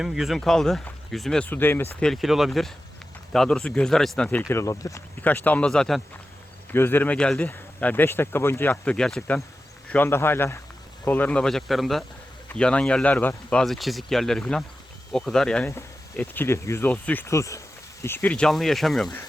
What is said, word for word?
Benim yüzüm kaldı. Yüzüme su değmesi tehlikeli olabilir. Daha doğrusu gözler açısından tehlikeli olabilir. Birkaç damla zaten gözlerime geldi. Yani beş dakika boyunca yaktı gerçekten. Şu anda hala kollarımda, bacaklarımda yanan yerler var. Bazı çizik yerleri falan. O kadar yani etkili. yüzde otuz üç tuz. Hiçbir canlı yaşamıyormuş.